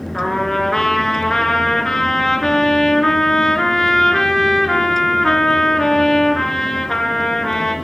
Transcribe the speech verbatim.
(no speech)